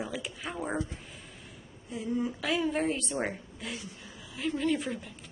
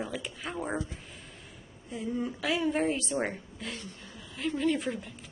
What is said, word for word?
like an hour, and I'm very sore. I'm ready for bed.